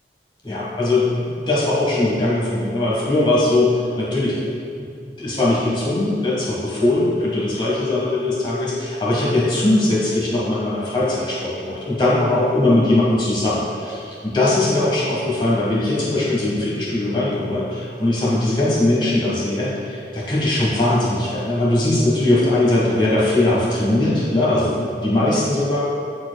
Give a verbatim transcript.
Ja, also das war auch schon 'n Gedanke von mir, ne? Weil früher war es so, natürlich, d es war nicht gezwungen, ne, es war befohlen, könnte das Gleiche sein am Ende des Tages, aber ich habe ja zusätzlich noch mal in meiner Freizeit Sport gemacht und dann aber auch immer mit jemandem zusammen. Und das ist mir auch schon aufgefallen, weil wenn ich jetzt zum Beispiel in so 'n Fitnessstudio reinkomme und ich sage mal, diese ganzen Menschen da sehe, da könnte ich schon wahnsinnig werden, ne? Weil du siehst natürlich auf der einen Seite, wer da fehlerhaft trainiert, ne, also die meisten sogar.